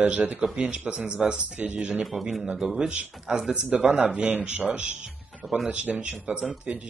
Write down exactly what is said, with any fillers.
że tylko pięć procent z Was twierdzi, że nie powinno go być, a zdecydowana większość, to ponad siedemdziesiąt procent twierdzi,